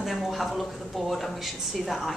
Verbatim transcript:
And then we'll have a look at the board and we should see that